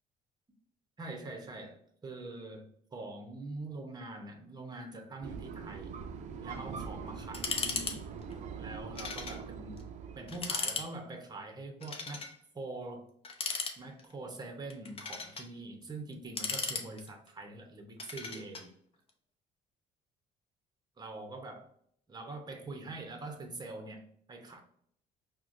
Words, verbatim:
ใช่ใช่ใช่คือของโรงงานเนี่ยโรงงานจะตั้งอยู่ที่ไทยแล้วเอาของมาขายที่นี่แล้วเราก็แบบเป็นเป็นผู้ขายแล้วก็แบบไปขายให้พวกแมคโครแมคโครเซเว่นของที่นี่ซึ่งจริงๆมันก็คือบริษัทไทยนี่แหละหรือบิ๊กซีเองเราก็แบบเราก็ไปคุยให้แล้วก็เป็นเซลล์เนี่ยไปขาย